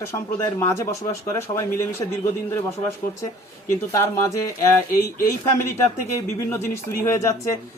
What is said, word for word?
সম্প্রদায়ের মাঝে বসবাস করে, সবাই মিলেমিশে দীর্ঘদিন ধরে বসবাস করছে, কিন্তু তার মাঝে এই এই ফ্যামিলিটার থেকে বিভিন্ন জিনিস চুরি হয়ে যাচ্ছে।